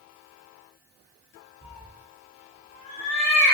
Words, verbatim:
(no speech)